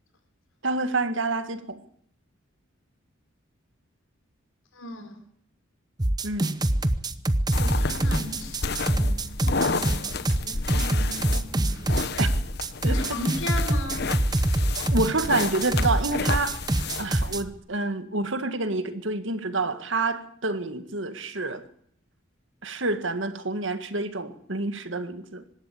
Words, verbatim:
他会翻人家垃圾桶。嗯嗯。我说出来你绝对知道，因为他，啊，我嗯，我说出这个你你就一定知道了。他的名字是是咱们童年吃的一种零食的名字。